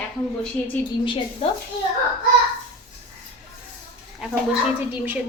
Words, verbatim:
এখন বসিয়েছি ডিম সেদ্ধ এখন বসিয়েছি ডিম সেদ্ধ